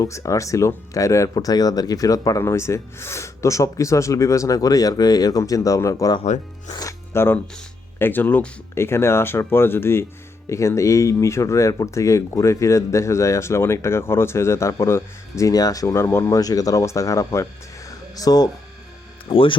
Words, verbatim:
আসছিল Cairo airport থেকে তাদেরকে ফেরত পাঠানো হয়েছে। তো সব কিছু আসলে বিবেচনা করে আর এরকম চিন্তা ভাবনা করা হয়, কারণ একজন লোক এখানে আসার পরে যদি এখানে এই মিশর এয়ারপোর্ট থেকে ঘুরে ফিরে দেশে যায় আসলে অনেক টাকা খরচ হয়ে যায়, তারপরে যিনি আসে ওনার মন মানসিকতার অবস্থা খারাপ হয়। সো ওই